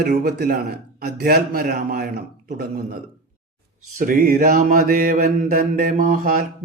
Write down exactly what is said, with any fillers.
രൂപത്തിലാണ് അധ്യാത്മ രാമായണം തുടങ്ങുന്നത്. ശ്രീരാമദേവൻ തൻ്റെ മഹാത്മ്യം